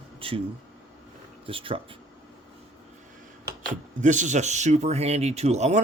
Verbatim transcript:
to this truck. So this is a super handy tool. I want